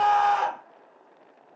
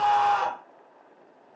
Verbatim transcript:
(no speech)